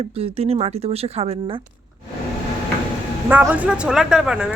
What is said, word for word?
তিনি মাটিতে বসে খাবেন না। মা বলছিল ছোলার ডাল বানাবে,